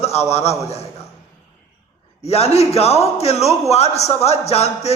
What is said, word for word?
आवारा हो जाएगा। यानी गांव के लोग वार्ड सभा जानते